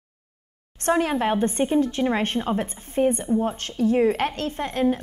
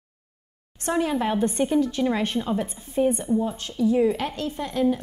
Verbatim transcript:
Sony unveiled the second generation of its Fez Watch U at I F A in